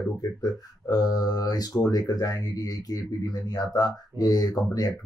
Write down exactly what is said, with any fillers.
advocate इसको लेकर जाएंगे कि ये के पीडी में नहीं आता, ये कंपनी एक्ट